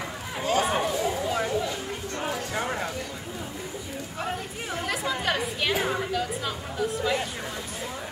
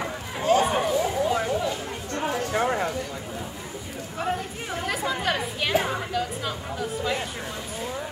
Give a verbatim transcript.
Shower has one. This one's got a scanner on it though, it's not one of those swipe ones.